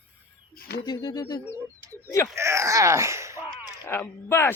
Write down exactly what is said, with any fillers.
বাস